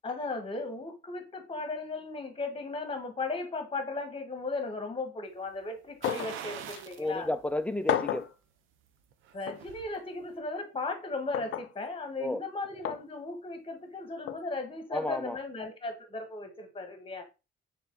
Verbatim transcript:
அதாவது ஊக்குவித்த பாடல்கள்னு நீங்க கேட்டீங்கன்னா, நம்ம படையப்பா பாட்டெல்லாம் கேட்கும்போது எனக்கு ரொம்ப பிடிக்கும். அந்த வெற்றி கொடிகட்டி இருக்கு ஓ! இல்லைங்களா? நீங்க அப்ப ரஜினி ரசிகர். ரஜினி ரசிகர்ன்னு சொல்றத விட பாட்டு ரொம்ப ரசிப்பேன். அந்த ஓ! இந்த மாதிரி வந்து ஊக்குவிக்கிறதுக்குன்னு சொல்லும்போது, ரஜினி சார் ஆமா, தான் அந்த ஆமா. மாரி நெறைய சந்தர்ப்பம் வச்சிருப்பாரு இல்லையா?